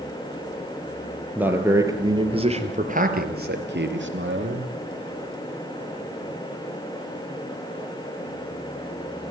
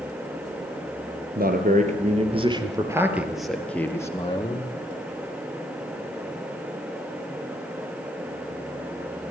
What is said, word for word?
Not a very convenient position for packing, said Katie, smiling.